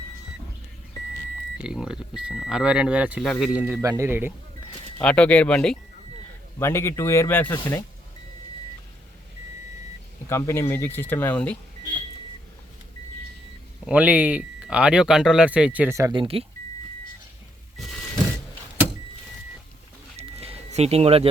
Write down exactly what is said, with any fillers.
ఏం కూడా చూపిస్తున్నాను. అరవై రెండు వేల చిల్లర తిరిగింది బండి. రెడీ ఆటో గేర్ బండి. బండికి టూ ఎయిర్ బ్యాగ్స్ వచ్చినాయి. కంపెనీ మ్యూజిక్ సిస్టమే ఉంది. ఓన్లీ ఆడియో కంట్రోలర్సే ఇచ్చారు సార్. దీనికి సీటింగ్ కూడా